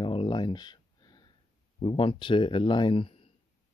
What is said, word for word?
our lines. We want to align